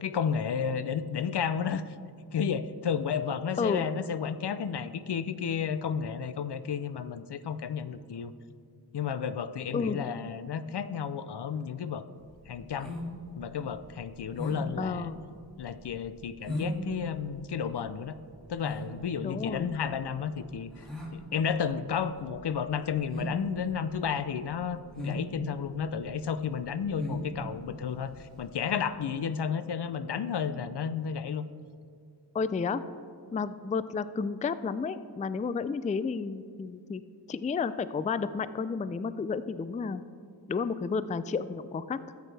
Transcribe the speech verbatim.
cái công nghệ đỉnh đỉnh cao của nó kiểu vậy. Thường về vật nó sẽ ra, Ừ. nó sẽ quảng cáo cái này cái kia cái kia, công nghệ này công nghệ kia, nhưng mà mình sẽ không cảm nhận được nhiều. Nhưng mà về vật thì em nghĩ Ừ. là nó khác nhau ở những cái vật hàng trăm và cái vật hàng triệu đổ lên, là Ờ. là chị chị cảm giác cái um, cái độ bền của nó. Tức là ví dụ như Đúng chị rồi. đánh hai ba năm á, thì chị em đã từng có một cái vợt năm trăm nghìn mà đánh đến năm thứ ba thì nó gãy trên sân luôn, nó tự gãy sau khi mình đánh vô một cái cầu bình thường thôi, mình chả có đập gì trên sân hết trơn á, mình đánh thôi là nó nó gãy luôn. Ôi thế á? Mà vợt là cứng cáp lắm ấy, mà nếu mà gãy như thế thì thì, thì chị nghĩ là phải có va đập mạnh cơ, nhưng mà nếu mà tự gãy thì đúng là đúng là một cái vợt vài triệu thì nó cũng có khác.